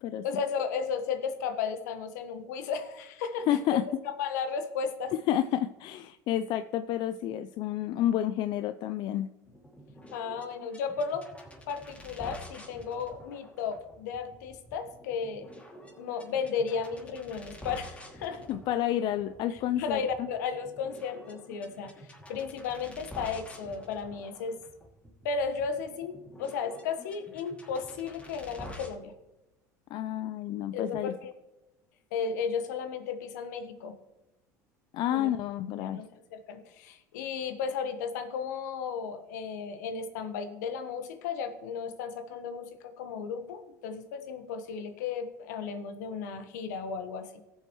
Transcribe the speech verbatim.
Pero pues sí. eso, eso se te escapa, estamos en un quiz, se te escapan las respuestas. Exacto, pero sí es un, un buen género también. Ah, bueno, yo por lo particular sí tengo mi top de artistas que no vendería mis riñones para, para ir al, al concierto. Para ir a, a los conciertos, sí, o sea, principalmente está EXO, para mí ese es, pero yo sé si, o sea, es casi imposible que vengan a Colombia. Ay, no, pues ahí. Porque, eh, ellos solamente pisan México. Ah, no, gracias. Y pues ahorita están como eh, en stand-by de la música, ya no están sacando música como grupo, entonces pues imposible que hablemos de una gira o algo así.